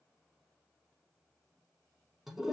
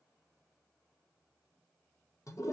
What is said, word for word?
(no speech)